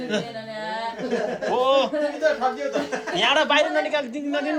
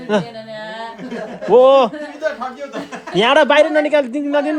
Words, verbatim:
ओ यहाँबाट बाहिर ननिकाल नदिनु